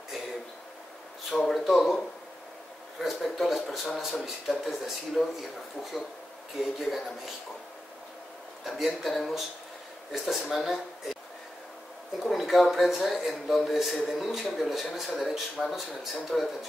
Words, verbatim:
eh, sobre todo respecto a las personas solicitantes de asilo y refugio que llegan a México. También tenemos esta semana eh, un comunicado de prensa en donde se denuncian violaciones a derechos humanos en el centro de detención